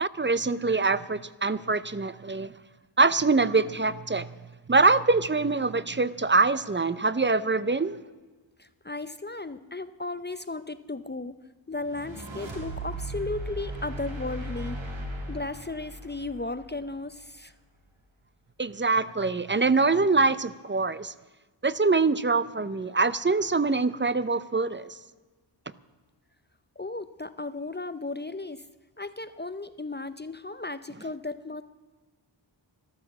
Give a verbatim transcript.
Not recently, unfor- unfortunately. Life's been a bit hectic, but I've been dreaming of a trip to Iceland. Have you ever been? Iceland. I have always wanted to go. The landscape look absolutely otherworldly. Glaciers, volcanoes. Exactly, and the Northern Lights, of course. That's the main draw for me. I've seen so many incredible photos. Oh, the aurora borealis. I can only imagine how magical that must.